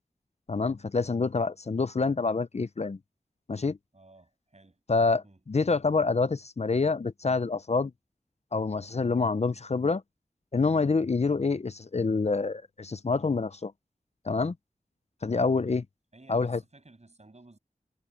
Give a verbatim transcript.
تمام، فتلاقي صندوق تبع صندوق فلان تبع بنك ايه فلان. ماشي. اه حلو. مم. فدي تعتبر ادوات استثماريه بتساعد الافراد او المؤسسات اللي هم ما عندهمش خبره ان هم يديروا يديروا ايه است- ال- استثماراتهم بنفسهم. تمام. فدي اول ايه، هي اول نفس حته. فكرة الصندوق بالظبط.